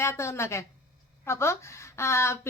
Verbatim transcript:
അറിയാത്തതെന്നൊക്കെ. അപ്പോൾ